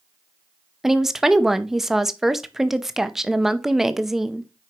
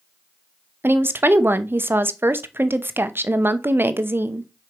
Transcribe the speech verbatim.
When he was twenty-one, he saw his first printed sketch in a monthly magazine.